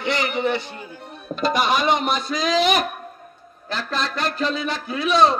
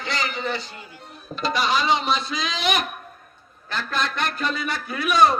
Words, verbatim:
ঠিক রে শিব। তাহলে মাসি একা একা খেলি না খিলো